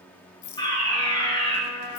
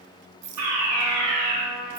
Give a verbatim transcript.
(no speech)